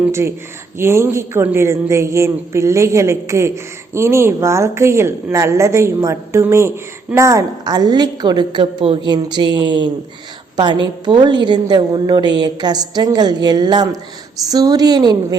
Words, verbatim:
என்று ஏங்கிக் கொண்டிருந்த என் பிள்ளைகளுக்கு இனி வாழ்க்கையில் நல்லதை மட்டுமே நான் அள்ளி கொடுக்கப் போகின்றேன். பனி போல் இருந்த உன்னுடைய கஷ்டங்கள் எல்லாம் சூரியனின்